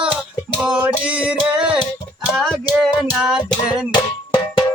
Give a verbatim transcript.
মরি রে আগে না জেনে